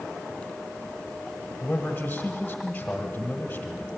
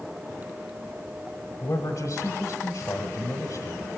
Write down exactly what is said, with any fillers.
However, Josephus contrived another story.